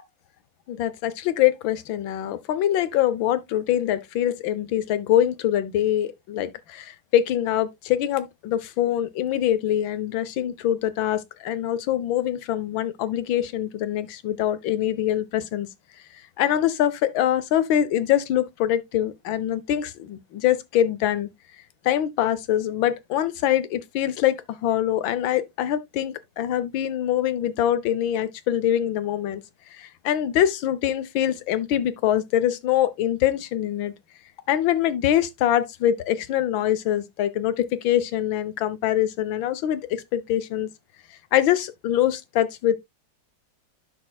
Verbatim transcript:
That's actually a great question. Uh, for me, like, uh, what routine that feels empty is like going through the day, like waking up, checking up the phone immediately, and rushing through the task, and also moving from one obligation to the next without any real presence. And on the surf- uh, surface, it just looks productive, and uh, things just get done. Time passes, but one side it feels like hollow, and I, I have think I have been moving without any actual living in the moments, and this routine feels empty because there is no intention in it. And when my day starts with external noises like notification and comparison and also with expectations, I just lose touch with